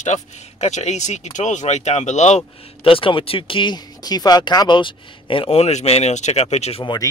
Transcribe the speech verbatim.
stuff. Got your A C controls right down below. It does come with two key key fob combos and owner's manuals. Check out pictures for more details.